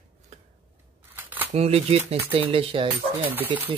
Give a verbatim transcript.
Kung legit na stainless siya, is yan, dikit nyo